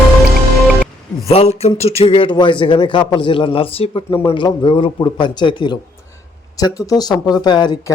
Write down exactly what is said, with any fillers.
Welcome to TV eight voice. Anakapalli జిల్లా నర్సీపట్నం మండలం వేవులపూడి పంచాయతీలో చెత్తతో సంపద తయారీ